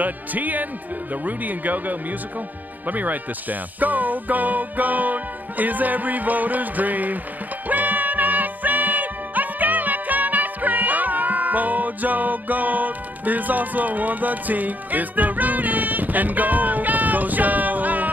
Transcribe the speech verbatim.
The T N, the Rudy and Go-Go musical? Let me write this down. Go, go, go is every voter's dream. When I see a skeleton, I scream. Mojo Gold is also on the team. It's the Rudy and Go-Go Show.